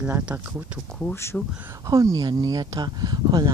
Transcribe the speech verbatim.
La takutu kushu, honyaniata, hola.